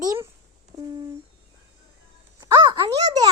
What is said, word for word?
Diyeyim. Hmm. Aa, anne